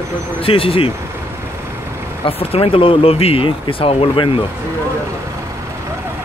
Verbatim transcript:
Sì, sì, sì. Fortunatamente lo, lo vi che stava volvendo.